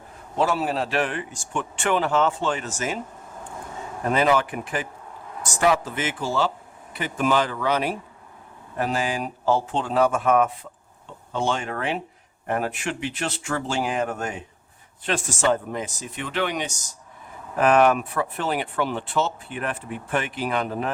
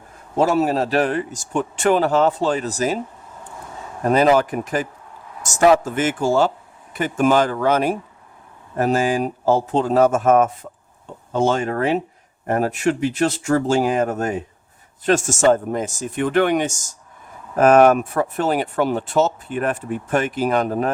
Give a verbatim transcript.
What I'm going to do is put two and a half litres in, and then I can keep start the vehicle up, keep the motor running, and then I'll put another half a litre in, and it should be just dribbling out of there, just to save a mess. If you're doing this, um, filling it from the top, you'd have to be peaking underneath.